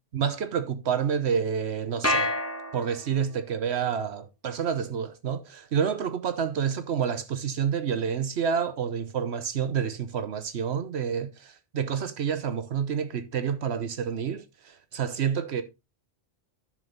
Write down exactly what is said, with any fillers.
Más que preocuparme de, no sé, por decir este, que vea personas desnudas, ¿no? Digo, no me preocupa tanto eso como la exposición de violencia o de información, de desinformación, de, de cosas que ellas a lo mejor no tienen criterio para discernir. O sea, siento que